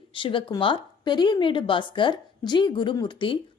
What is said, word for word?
Sivakumar, Periyamedu Bhaskar, G Gurumurthy,